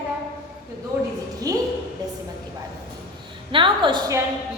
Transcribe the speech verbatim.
तो दो डिजिट की डेसिमल के बाद। Now question